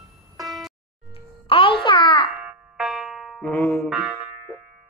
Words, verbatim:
Elsa. Mm.